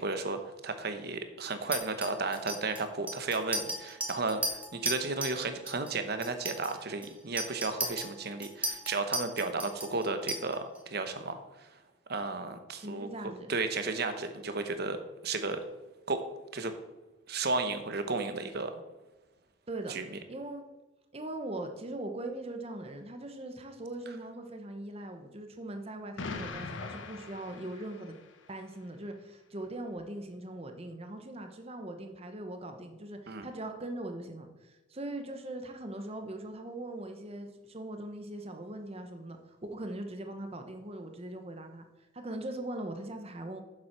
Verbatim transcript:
或者说他可以很快就能找到答案，他但是他不，他非要问你，然后呢，你觉得这些东西很很简单跟他解答，就是你也不需要耗费什么精力，只要他们表达了足够的这个这叫什么，嗯，足够对情绪价值，你就会觉得是个共就是双赢或者是共赢的一个对的局面。因为因为我其实我闺蜜就是这样的人，她就是她所有事情她都会非常依赖我，就是出门在外她这个东西她是不需要有任何的担心的，就是酒店我定，行程我定，然后去哪吃饭我定，排队我搞定，就是她只要跟着我就行了。所以就是她很多时候，比如说她会问我一些生活中的一些小的问题啊什么的，我不可能就直接帮她搞定，或者我直接就回答她，她可能这次问了我，她下次还问